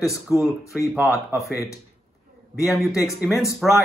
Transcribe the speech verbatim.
to school free part of it. B M U takes immense pride